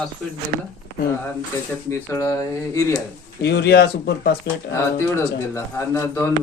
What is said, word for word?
phosphate दिला आणि त्याच्यात मिसळ युरिया युरिया सुपर फॉस्फेट तेवढंच दिला आणि दोन